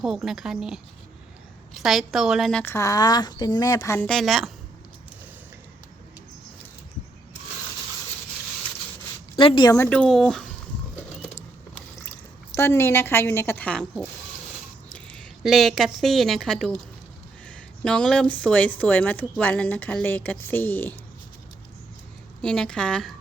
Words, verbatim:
หกนะคะเนี่ยไซส์โตแล้วนะคะเป็นแม่พันธุ์ได้แล้วแล้วเดี๋ยวมาดูต้นนี้นะคะอยู่ในกระถางหกเลกาซี่นะคะดูน้องเริ่มสวยสวยมาทุกวันแล้วนะคะเลกาซี่นี่นะคะ